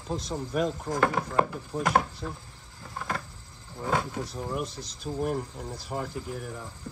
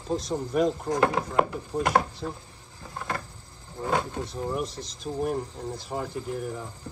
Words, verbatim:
Put some Velcro here for I could push it, see? Right, because or else it's too in and it's hard to get it out.